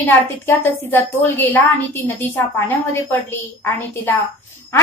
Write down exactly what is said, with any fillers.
तितक्यातच तिचा तोल गेला आणि ती नदीच्या पाण्यामध्ये पडली आणि तिला